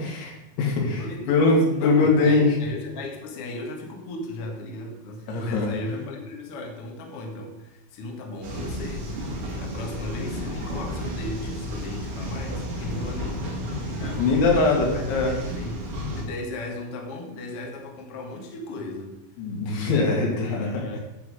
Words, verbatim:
Pelo, pelo meu dente. Aí, eu já- aí, tipo assim, aí eu já fico puto já, tá ligado? Por causa- Mas aí eu já falei pra ele assim, olha, então tá bom, então. Se não tá bom pra você, da próxima vez, você não coloca seu dente, seu dente lá mais, porque não vale Nem dá nada. É. dez reais não tá bom, dez reais dá pra comprar um monte de coisa. É, tá. É.